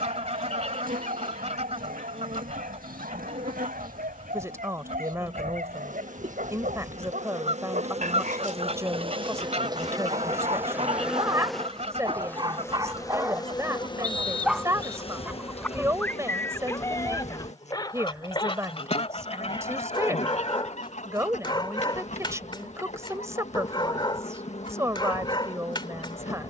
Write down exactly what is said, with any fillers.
Visit Art, the American author. In fact, is a poem bound up in much heavier German prosody and careful construction. But, said the Appendix, and as that meant they were satisfied, the old man said to the maiden, "Here is the banquet, and to stay. Go now into the kitchen and cook some supper for us." So arrived at the old man's hut,